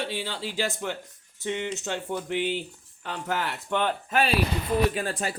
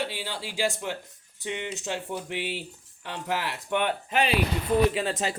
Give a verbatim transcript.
not the desperate, too straightforward be unpacked. But hey, before we're gonna take